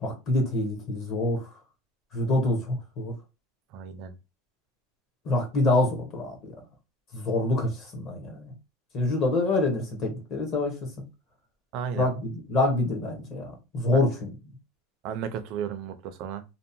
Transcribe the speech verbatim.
Bak bir de tehlikeli zor. Judo da çok zor. Aynen. Rugby daha zordur abi ya. Zorluk açısından yani. Şimdi judoda öğrenirsin teknikleri, savaşırsın. Aynen. Rugby, rugby'dir bence ya. Zor çünkü. Ben de katılıyorum burada sana.